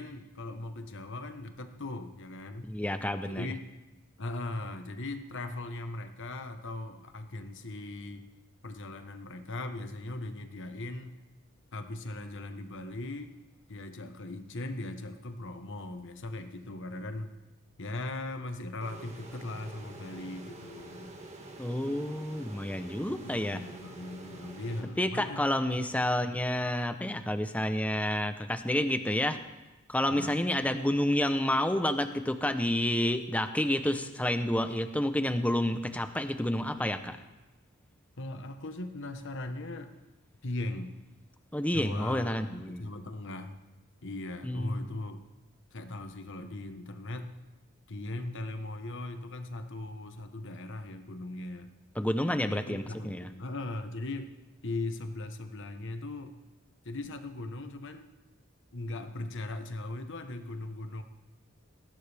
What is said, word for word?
kalau mau ke Jawa kan deket tuh, ya kan? Iya Kak, bener. Jadi, uh, jadi travelnya mereka atau agensi perjalanan mereka biasanya udah nyediain habis jalan-jalan di Bali, diajak ke Ijen, diajak ke Bromo, biasa kayak gitu karena kan ya masih relatif deket lah sama Bali gitu. Oh, lumayan juga ya. Iya, Tapi Kak, cuman kalau misalnya apa ya? Kalau misalnya Kakak sendiri gitu ya. Kalau misalnya nih ada gunung yang mau banget gitu Kak didaki gitu selain dua itu mungkin yang belum kecapek gitu gunung apa ya Kak? kalau aku sih penasarannya Dieng, Oh Dieng, oh ya Jawa kan. Jawa Tengah. Iya, oh Hmm. itu kayak tahu sih kalau di internet Dieng Telemoyo itu kan satu satu daerah ya gunungnya ya. Pegunungan ya berarti ya Nah, maksudnya ya. heeh, jadi di sebelah sebelahnya itu jadi satu gunung cuman nggak berjarak jauh itu ada gunung-gunung